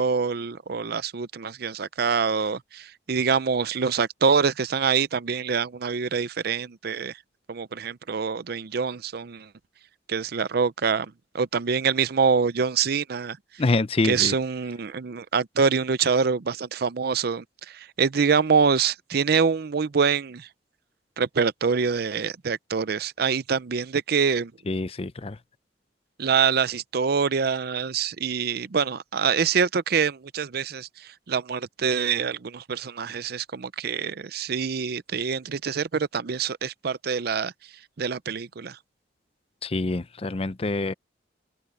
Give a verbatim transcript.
Sol o las últimas que han sacado. Y digamos, los actores que están ahí también le dan una vibra diferente, como por ejemplo Dwayne Johnson, que es La Roca, o también el mismo John Cena, Sí, que es sí. un, un actor y un luchador bastante famoso. Es, digamos, tiene un muy buen repertorio de, de actores. Ahí también de que Sí, sí, claro. la- las historias y bueno, ah, es cierto que muchas veces la muerte de algunos personajes es como que sí te llega a entristecer, pero también so- es parte de la, de la película. Sí, realmente.